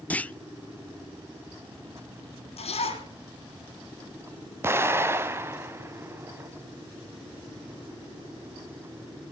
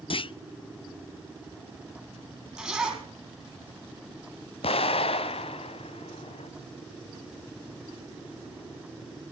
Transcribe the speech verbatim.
(no speech)